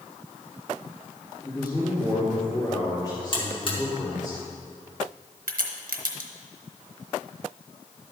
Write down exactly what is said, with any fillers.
It was little more than four hours since the footprints